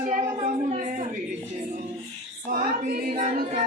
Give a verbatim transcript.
లోకమునే విడిచెను పాపిని